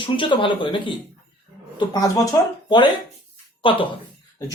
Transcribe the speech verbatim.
শুনছো তো ভালো করে নাকি? তো পাঁচ বছর পরে কত হবে?